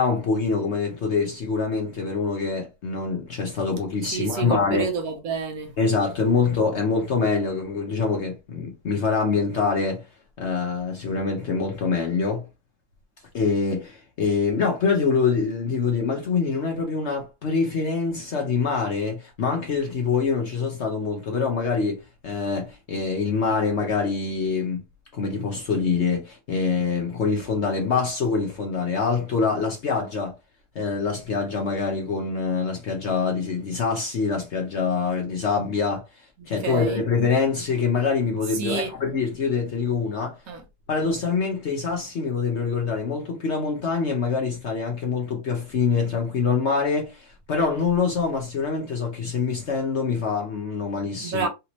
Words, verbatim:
un pochino, come hai detto te, sicuramente per uno che non c'è stato Sì, pochissimo sì, quel ormai. periodo va bene. Esatto, è molto, è molto meglio, diciamo che mh, mi farà ambientare eh, sicuramente molto meglio. E, e- no, però ti volevo di- ti volevo dire, ma tu quindi non hai proprio una preferenza di mare, ma anche del tipo, io non ci sono stato molto, però magari eh, eh, il mare, magari, come ti posso dire, eh, con il fondale basso, con il fondale alto, la, la spiaggia, eh, la spiaggia magari con eh, la spiaggia di, di sassi, la spiaggia di sabbia, cioè Ok. tu hai delle preferenze che magari mi potrebbero, ecco Sì. per dirti, io te, te dico una. Ah, Paradossalmente i sassi mi potrebbero ricordare molto più la montagna e magari stare anche molto più affine e tranquillo al mare, però non lo so, ma sicuramente so che se mi stendo mi fanno malissimo. bravo.